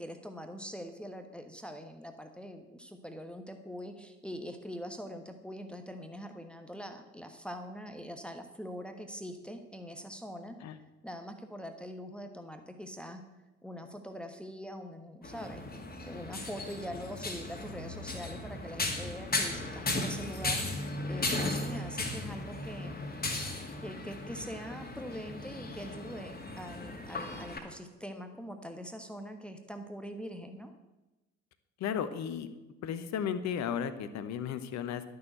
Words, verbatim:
quieres tomar un selfie, sabes, en la parte superior de un tepuy y escribas sobre un tepuy, entonces termines arruinando la, la fauna, o sea, la flora que existe en esa zona, ah. nada más que por darte el lujo de tomarte quizás una fotografía, un, ¿sabes? Una foto y ya luego subirla a tus redes sociales para que la gente vea que visitaste ese lugar. Eh, eso me hace que es algo que, que, que, que sea prudente y que ayude al, al, al ecosistema como tal de esa zona que es tan pura y virgen, ¿no? Claro, y precisamente ahora que también mencionas